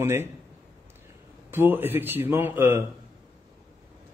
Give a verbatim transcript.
on est pour effectivement euh,